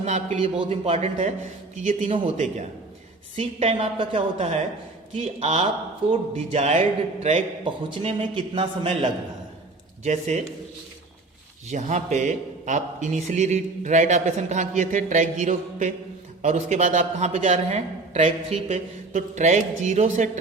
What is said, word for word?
आपके लिए बहुत इंपॉर्टेंट है कि ये तीनों होते क्या। सीक टाइम आपका क्या होता है कि आपको डिजायर्ड ट्रैक पहुंचने में कितना समय लग रहा है। जैसे यहाँ पे आप इनिशियली राइट ऑपरेशन कहाँ किए थे, ट्रैक जीरो पे, और उसके बाद आप कहाँ पे जा रहे हैं, ट्रैक थ्री पे। तो ट्रैक जीरो से